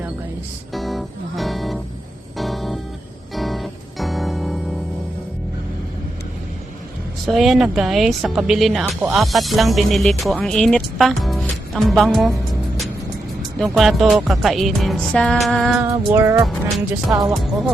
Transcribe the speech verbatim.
Yeah, guys. Mahal. So ayan na guys, nakabili na ako. Apat lang binili ko. Ang init pa. Ang bango. Doon ko na to kakainin sa work ng Josawa ko.